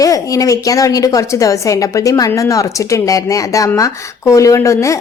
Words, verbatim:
ഇങ്ങനെ വെക്കാൻ തുടങ്ങിയിട്ട് കുറച്ച് ദിവസമായിട്ട്. അപ്പോഴത്തേക്കും മണ്ണൊന്ന് ഉറച്ചിട്ടുണ്ടായിരുന്നേ. അത് അമ്മ കോലുകൊണ്ടൊന്ന്